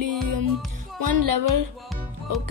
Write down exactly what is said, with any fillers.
the um, one level. Okay.